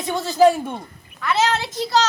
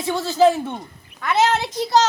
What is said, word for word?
বেশি বুঝিস না কিন্তু। আরে আরে কি কর